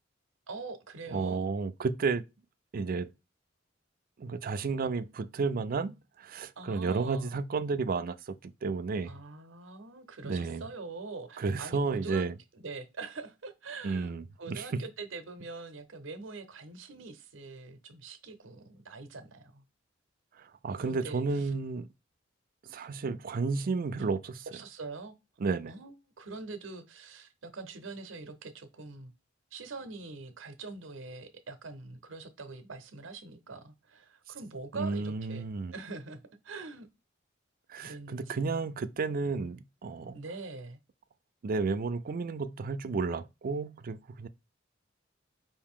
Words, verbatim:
어 그래요? 어 그때 이제 뭔가 자신감이 붙을 만한 그런 여러 가지 아. 사건들이 많았었기 때문에 아 네. 그러셨어요? 아니 그래서 고등학 이제 네. 음. 고등학교 때 되면 약간 외모에 관심이 있을 좀 시기고 나이잖아요. 아 근데 근데 저는 사실 관심은 별로 없었어요. 없었어요? 어 네네. 그런데도 약간 주변에서 이렇게 쪼끔 시선이 갈 정도의 약간 그러셨다고 이 말씀을 하시니까 그럼 뭐가 이렇게 음. 근데 그랬는지. 그냥 그때는 어 네. 내 외모를 꾸미는 것도 할 줄 몰랐고 그리고 그냥